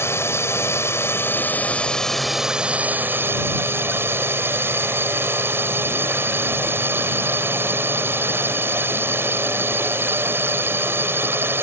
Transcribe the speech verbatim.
(no speech)